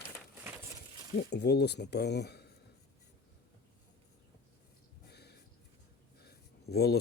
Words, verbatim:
Ну, волос, напевно. Волос